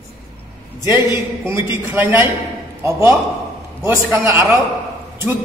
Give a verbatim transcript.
जे इ कमिटि खालायनाय अब बसखाङो आरो